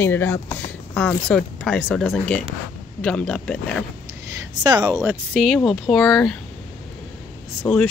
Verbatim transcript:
clean it up, um, so it probably so it doesn't get gummed up in there. So let's see, we'll pour solution